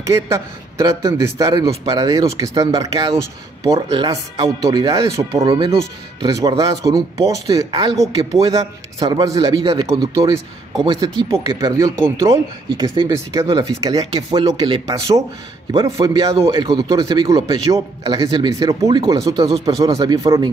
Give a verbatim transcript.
banqueta, traten de estar en los paraderos que están marcados por las autoridades o por lo menos resguardadas con un poste, algo que pueda salvarse la vida de conductores como este tipo que perdió el control y que está investigando la fiscalía qué fue lo que le pasó. Y bueno, fue enviado el conductor de este vehículo Peugeot a la agencia del Ministerio Público. Las otras dos personas también fueron